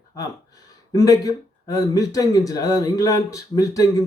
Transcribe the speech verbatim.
ஆம், இன்றைக்கும் அதாவது மில்டன் கின்ஸ்லே, அதாவது இங்கிலாந்து மில்டன்